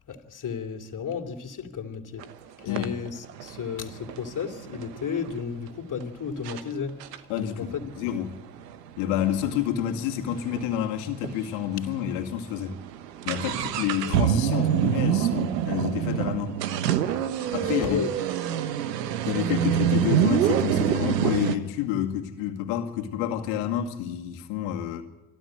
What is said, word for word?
Bah, c'est c'est vraiment difficile comme métier. Ouais. Et ce, ce process, il était du, du coup pas du tout automatisé. Pas du tout, fait... zéro. Et bah, le seul truc automatisé, c'est quand tu mettais dans la machine, tu appuyais sur un bouton et l'action se faisait. Mais après, toutes les transitions, elles, sont, elles étaient faites à la main. Après, il y avait, il y avait quelques trucs qui étaient automatisés, pour les tubes que tu peux pas, que tu peux pas porter à la main parce qu'ils font... Euh,